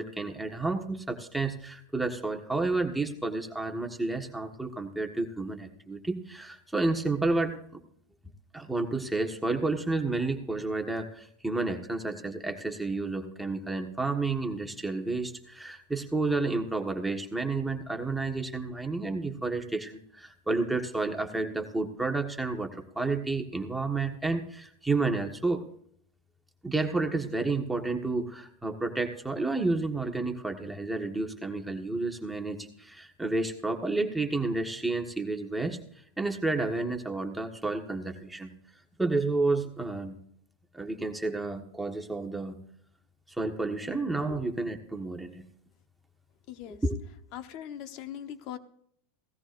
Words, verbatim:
that can add harmful substance to the soil. However, these causes are much less harmful compared to human activity. So, in simple word, I want to say soil pollution is mainly caused by the human actions such as excessive use of chemical in farming, industrial waste, disposal, improper waste management, urbanization, mining, and deforestation. Polluted soil affect the food production, water quality, environment, and human health. So, therefore, it is very important to uh, protect soil by using organic fertilizer, reduce chemical uses, manage waste properly, treating industry and sewage waste, and spread awareness about the soil conservation. So, this was, uh, uh, we can say, the causes of the soil pollution. Now, you can add two more in it. Yes, after understanding the cause